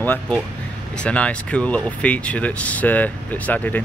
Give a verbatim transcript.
But it's a nice cool little feature that's uh, that's added in.